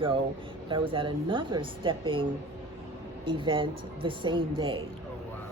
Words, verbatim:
ago, I was at another stepping event the same day. Oh, wow.